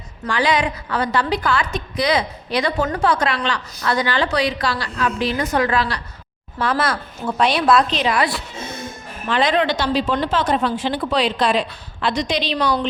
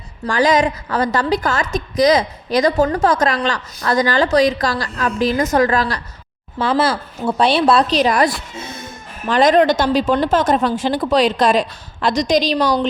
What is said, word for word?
மலர் அவன் தம்பி கார்த்திக்கு ஏதோ பொண்ணு பார்க்குறாங்களாம், அதனால போயிருக்காங்க அப்படின்னு சொல்கிறாங்க. மாமா, உங்கள் பையன் பாக்கியராஜ் மலரோட தம்பி பொண்ணு பார்க்குற ஃபங்க்ஷனுக்கு போயிருக்காரு, அது தெரியுமா உங்களுக்கு?